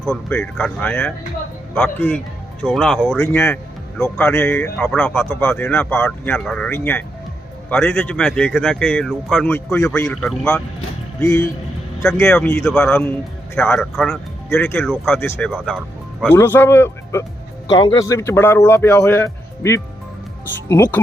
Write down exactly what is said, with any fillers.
ਫੁੱਲ ਭੇਟ ਕਰਨਾ ਹੈ। ਬਾਕੀ ਚੋਣਾਂ ਹੋ ਰਹੀਆਂ, ਲੋਕਾਂ ਨੇ ਆਪਣਾ ਫਤਵਾ ਦੇਣਾ, ਪਾਰਟੀਆਂ ਲੜ ਰਹੀਆਂ, ਪਰ ਇਹਦੇ 'ਚ ਮੈਂ ਦੇਖਦਾ ਕਿ ਲੋਕਾਂ ਨੂੰ ਇੱਕੋ ਹੀ ਅਪੀਲ ਕਰੂੰਗਾ ਵੀ ਚੰਗੇ ਉਮੀਦਵਾਰਾਂ ਨੂੰ ਖਿਆਲ ਰੱਖਣ ਜਿਹੜੇ ਕਿ ਲੋਕਾਂ ਦੇ ਸੇਵਾਦਾਰ ਹੋਣ। ਗੁਰੂ ਸਾਹਿਬ, ਕਾਂਗਰਸ ਦੇ ਵਿੱਚ ਬੜਾ ਰੌਲਾ ਪਿਆ ਹੋਇਆ ਵੀ ਮੁੱਖ